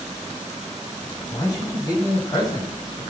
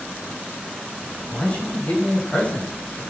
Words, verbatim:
Why should you get me pregnant?